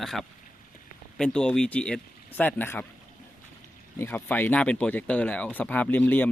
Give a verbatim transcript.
นะครับเป็นตัว วี จี เอส แซด นะครับนี่ครับไฟหน้าเป็นโปรเจคเตอร์แล้วสภาพเลี่ยม